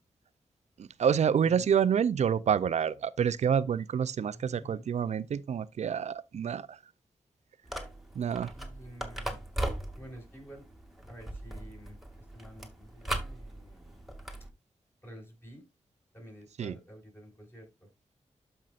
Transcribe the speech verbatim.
O sea, hubiera sido Anuel, yo lo pago, la verdad. Pero es que Bad Bunny con los temas que sacó últimamente, como que, ah, nada, nada. Mm, bueno, es que igual, a ver si este man, eh, Rels B también está Sí. ahorita en un concierto.